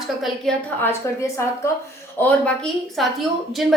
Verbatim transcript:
का कल किया था, आज कर दिया सात का। और बाकी साथियों जिन